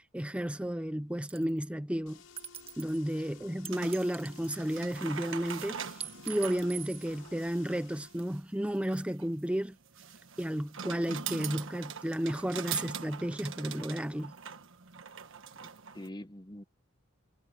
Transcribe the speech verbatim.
ejerzo el puesto administrativo, donde es mayor la responsabilidad definitivamente y obviamente que te dan retos, ¿no? Números que cumplir y al cual hay que buscar la mejor de las estrategias para lograrlo. Y